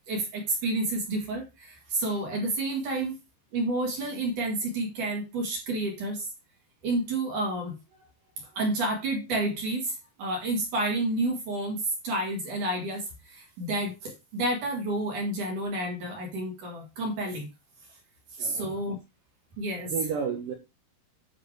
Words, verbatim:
if experiences differ. So, at the same time, emotional intensity can push creators into um, uncharted territories, uh, inspiring new forms, styles, and ideas that that are raw and genuine and uh, I think uh, compelling. So, I think yes. that